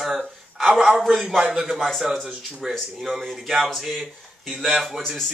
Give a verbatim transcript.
I, I really might look at Mike Sellers as a true Redskin. You know what I mean? The guy was here. He left, went to the